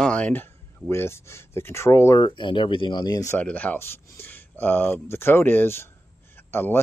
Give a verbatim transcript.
designed with the controller and everything on the inside of the house. Uh, the code is, unless